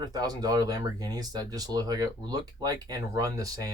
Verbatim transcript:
thousand dollar Lamborghinis that just look like it look like and run the same